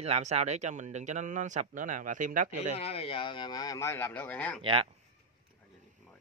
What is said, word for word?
làm sao để cho mình đừng cho nó nó sập nữa nè, và thêm đất vô đi. Bây giờ mới làm được rồi ha. Dạ.